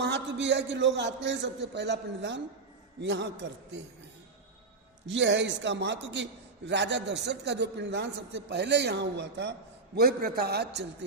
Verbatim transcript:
महत्व भी है कि लोग आते हैं सबसे पहला पिंडदान यहाँ करते हैं। ये है इसका महत्व कि राजा दशरथ का जो पिंडदान सबसे पहले यहाँ हुआ था वही प्रथा आज चलती